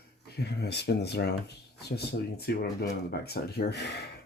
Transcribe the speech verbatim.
Okay, I'm gonna spin this around just so you can see what I'm doing on the back side here.